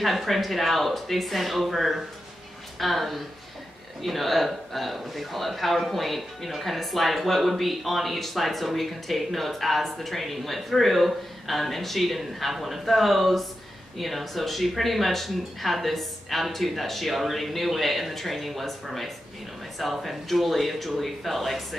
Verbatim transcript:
had printed out, they sent over, um, you know, a, a, what they call it, a PowerPoint, you know, kind of slide of what would be on each slide so we can take notes as the training went through, um, and she didn't have one of those, you know, so she pretty much had this attitude that she already knew it and the training was for my, you know, myself and Julie, if Julie felt like sick.